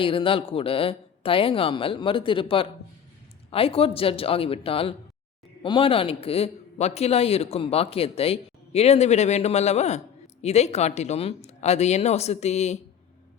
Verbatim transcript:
இருந்தால் கூட தயங்காமல் மறுத்திருப்பார். ஹைகோர்ட் ஜட்ஜ் ஆகிவிட்டால் உமாராணிக்கு வக்கீலாய் இருக்கும் பாக்கியத்தை இழந்துவிட வேண்டும் அல்லவா? இதை காட்டிலும் அது என்ன வசதி?